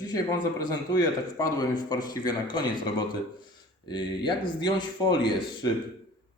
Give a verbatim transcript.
Dzisiaj Wam zaprezentuję, tak wpadłem już właściwie na koniec roboty, jak zdjąć folię z szyb